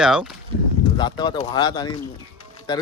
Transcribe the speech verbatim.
जाता जाता व्हाळात आणि